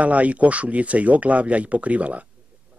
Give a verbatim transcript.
i košuljice i oglavlja i pokrivala.